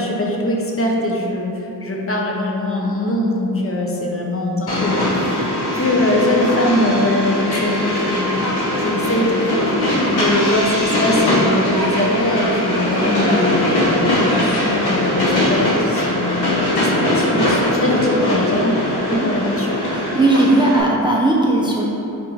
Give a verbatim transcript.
Je suis pas du tout experte et je je parle vraiment à mon nom, donc heu, c'est vraiment en tant que que, heu, jeune femme, heu, que j'essaie de de voir ce qui se passe dans les années Oui, j'ai vu à à Paris, quelle est sur